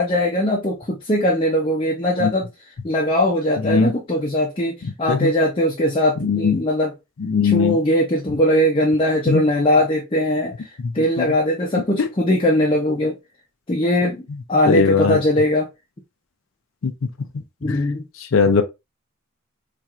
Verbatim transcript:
आ जाएगा ना तो खुद से करने लगोगे, इतना ज़्यादा हुँ। लगाव हो जाता है ना हुँ। कुत्तों के साथ कि देखो आते-जाते उसके साथ उम, हुँ। मतलब हुँ। छूओगे कि तुमको लगेगा गंदा है, चलो नहला देते हैं, तेल लगा देते हैं, सब कुछ खुद ही करने लगोगे। तो ये आने सही पे पता बात है। चलेगा। हुँ। चलो